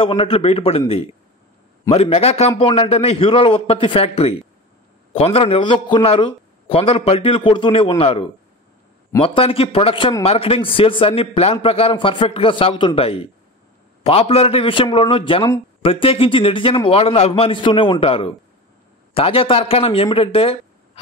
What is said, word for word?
ఉన్నట్లు బయటపడింది. మరి మెగా కాంపౌండ్ అంటేనే హీరోల ఉత్పత్తి ఫ్యాక్టరీ. కొందరు నిలదొక్కున్నారు, కొందరు పల్టీలు కొడుతూనే ఉన్నారు. మొత్తానికి ప్రొడక్షన్, మార్కెటింగ్, సేల్స్ అన్ని ప్లాన్ ప్రకారం పర్ఫెక్ట్ గా సాగుతుంటాయి. పాపులారిటీ విషయంలోనూ జనం, ప్రత్యేకించి నెటిజనం వాళ్ళను అభిమానిస్తూనే ఉంటారు. తాజా తార్కాణం ఏమిటంటే